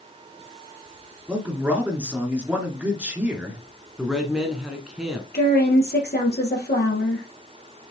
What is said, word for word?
Welcome Robin song is one of good cheer. The red men had a camp. Gur in six ounces of flour.